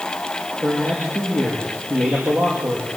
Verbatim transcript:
For the next two years, he made up the law course.